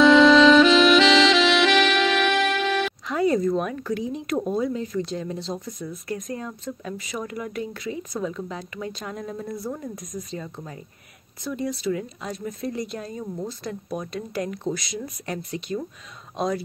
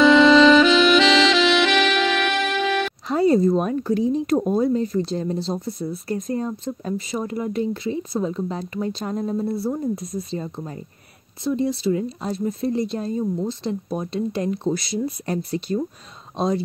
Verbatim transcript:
Hi everyone, good evening to all my future M N S officers. कैसे हैं आप सब? I'm sure you are doing great. So welcome back to my channel M N S Zone and this is Riya Kumari. So dear student, आज मैं फिर लेके आई हूँ most important ten questions M C Q और